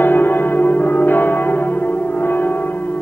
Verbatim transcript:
(no speech)